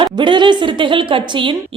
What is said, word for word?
விடுதலை சிறுத்தைகள் கட்சியின்